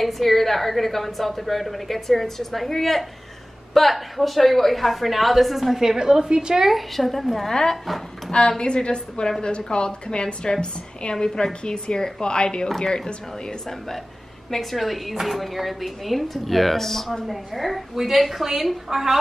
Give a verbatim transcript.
things here that are going to go in Salted Road when it gets here. It's just not here yet. But we'll show you what we have for now. This is my favorite little feature. Show them that. Um, these are just whatever those are called, command strips. And we put our keys here. Well, I do. Garrett doesn't really use them, but it makes it really easy when you're leaving to put yes. them on there. We did clean our house.